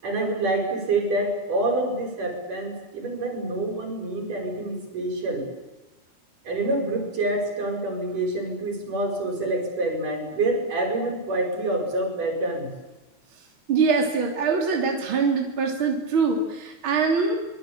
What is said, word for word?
And I would like to say that all of this happens even when no one means anything special. And you know, group chats turn communication into a small social experiment where everyone quietly observes patterns. Yes, yes, I would say that's one hundred percent true. And